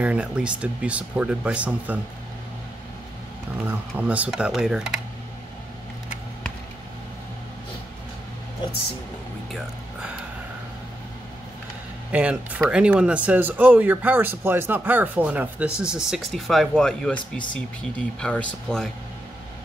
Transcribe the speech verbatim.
iron at least it'd be supported by something. I don't know, I'll mess with that later. Let's see what we got. And for anyone that says, oh, your power supply is not powerful enough, this is a sixty-five watt U S B C P D power supply.